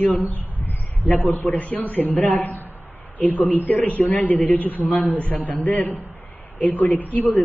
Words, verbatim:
La Corporación Sembrar, el Comité Regional de Derechos Humanos de Santander, el colectivo de